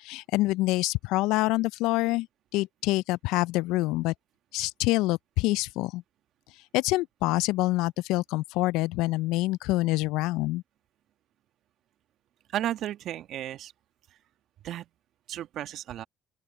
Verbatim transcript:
And when they sprawl out on the floor, they take up half the room but still look peaceful. It's impossible not to feel comforted when a Maine Coon is around. Another thing is that surprises a lot.